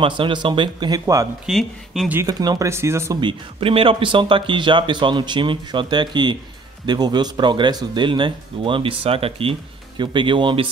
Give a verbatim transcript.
já são bem recuados, que indica que não precisa subir. Primeira opção tá aqui já, pessoal, no time. Deixa eu até aqui devolver os progressos dele, né? Do Wan-Bissaka aqui, que eu peguei o Wan-Bissaka